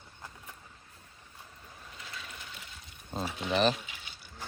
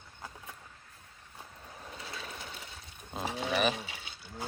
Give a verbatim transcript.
อืมเห็นไหม